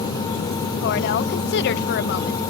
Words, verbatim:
Cornell considered for a moment.